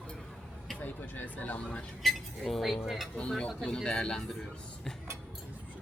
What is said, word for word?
Sait Hoca'ya selamlar. Evet, Sait'e bunu, bunu değerlendiriyoruz.